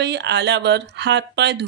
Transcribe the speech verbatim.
आल्यावर हातपाय धु